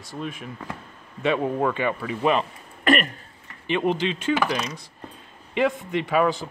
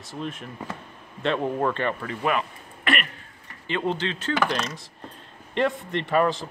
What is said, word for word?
solution that will work out pretty well. It will do two things. If the power supply